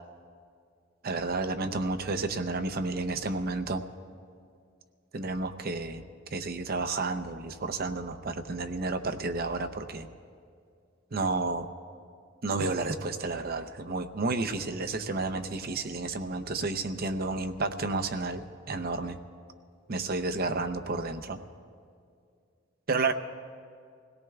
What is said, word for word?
La verdad, lamento mucho decepcionar a mi familia en este momento. Tendremos que, que seguir trabajando y esforzándonos para tener dinero a partir de ahora porque no, no veo la respuesta, la verdad. Es muy, muy difícil, es extremadamente difícil. En este momento estoy sintiendo un impacto emocional enorme. Me estoy desgarrando por dentro. Pero la,